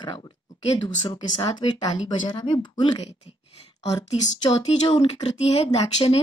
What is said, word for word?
crowd. Okay, दूसरों के साथ वे ताली बजाना भी भूल गए थे. और तीस चौथी जो उनकी कृति है, एक्शन है